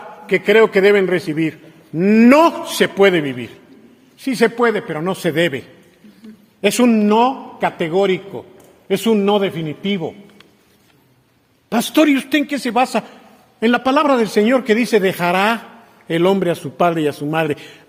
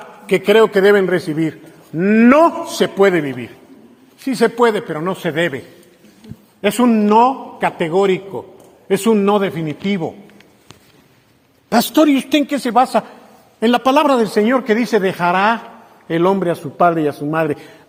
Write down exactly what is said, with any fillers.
que creo que deben recibir. No se puede vivir. Sí se puede, pero no se debe. Es un no categórico, es un no definitivo. Pastor, ¿y usted en qué se basa? En la palabra del Señor que dice, dejará el hombre a su padre y a su madre.